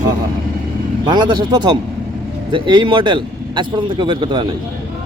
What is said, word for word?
হ্যাঁ হ্যাঁ বাংলাদেশের প্রথম যে এই মডেল আজ পর্যন্ত কেউ বের করতে পারে নাই।